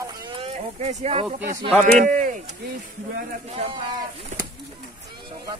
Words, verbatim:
Oke siap. Oke siap. Papin. dua ratus empat. Sobat